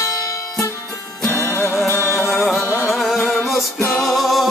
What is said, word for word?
I must go.